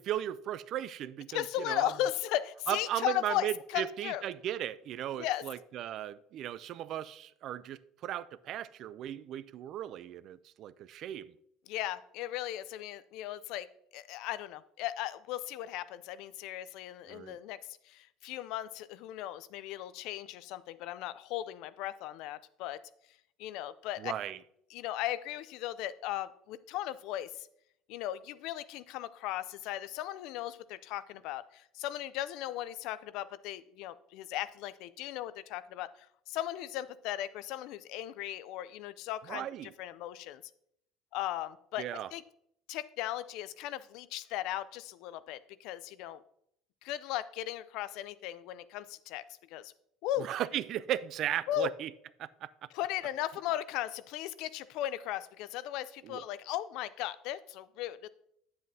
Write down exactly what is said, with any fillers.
feel your frustration because, Just a you know, little. See, I'm, I'm in my mid fifties. I get it. You know, it's yes. like, uh, you know, some of us are just put out to pasture way, way too early, and it's like a shame. Yeah, it really is. I mean, you know, it's like, I don't know. I, I, we'll see what happens. I mean, seriously, in, in the next few months, who knows? Maybe it'll change or something, but I'm not holding my breath on that. But, you know, but, right. I, you know, I agree with you, though, that uh, with tone of voice, you know, you really can come across as either someone who knows what they're talking about, someone who doesn't know what he's talking about, but they, you know, is acting like they do know what they're talking about, someone who's empathetic or someone who's angry or, you know, just all kinds right. of different emotions. Um, but yeah. I think technology has kind of leached that out just a little bit because, you know, good luck getting across anything when it comes to text because, woo, right, exactly. Woo, put in enough emoticons to please get your point across because otherwise people are like, oh my God, that's so rude.